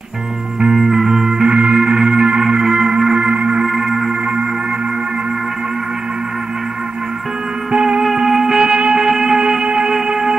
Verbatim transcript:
(no speech)